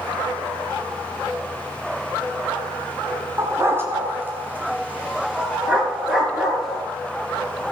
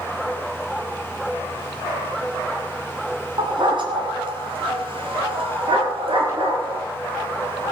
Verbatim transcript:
(no speech)